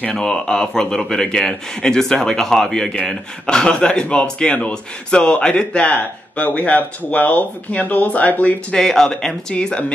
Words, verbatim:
channel uh, for a little bit again, and just to have like a hobby again uh, that involves candles. So I did that, but we have twelve candles, I believe, today of empties.